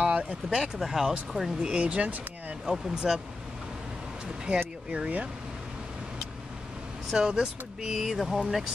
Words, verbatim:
Uh, at the back of the house, according to the agent, and opens up to the patio area. So this would be the home next